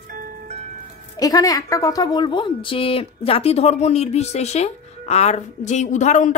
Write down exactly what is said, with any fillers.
এখানে একটা কথা বলবো যে জাতি ধর্ম নির্বিশেষে আর যেই উদাহরণটা